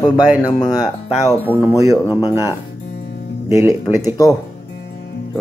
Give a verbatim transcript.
Bahin ng mga tao pong namuyo ng mga dili politiko.